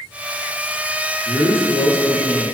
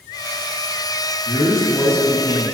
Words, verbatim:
Yours was a